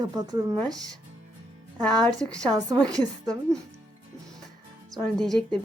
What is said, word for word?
kapatılmış. Yani artık şansıma küstüm. Sonra diyecek de